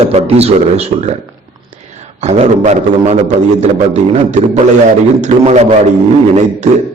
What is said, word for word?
பட்டீஸ்வரரை சொல்றார். அதான் ரொம்ப அற்புதமான பதிகத்தில் பார்த்தீங்கன்னா திருப்பலையாரையும் திருமலபாடியையும் இணைத்து